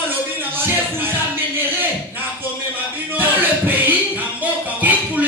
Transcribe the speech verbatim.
je vous amènerai dans le pays qui pour